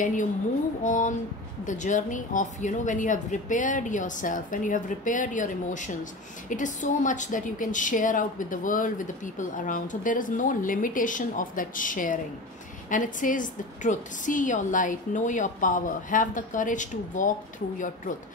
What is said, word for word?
When you move on the journey of, you know, when you have repaired yourself, when you have repaired your emotions, it is so much that you can share out with the world, with the people around. So there is no limitation of that sharing. And it says the truth. See your light, know your power, have the courage to walk through your truth.